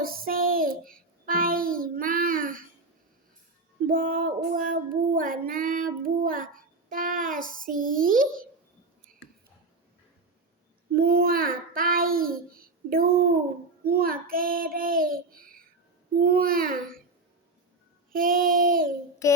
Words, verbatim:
เซไปมาบออัวบัวนาบัวตาสีมัวไปดูหัวเกเรหัวเฮ